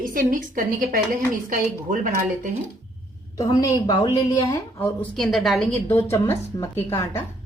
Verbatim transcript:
इसे मिक्स करने के पहले हम इसका एक घोल बना लेते हैं। तो हमने एक बाउल ले लिया है और उसके अंदर डालेंगे दो चम्मच मक्के का आटा।